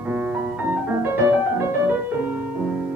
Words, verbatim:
(no speech)